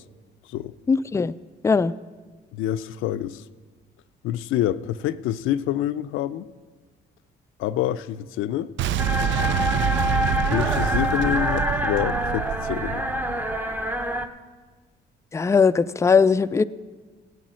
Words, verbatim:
So, Okay, gerne. die erste Frage ist, würdest du eher perfektes Sehvermögen haben, aber schiefe Zähne? Schlechtes Sehvermögen, aber perfekte Zähne. Ja, ganz klar. Also ich habe eh